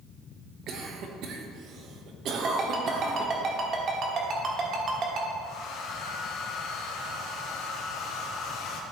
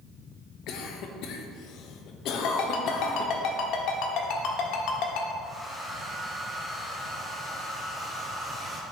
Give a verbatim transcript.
(no speech)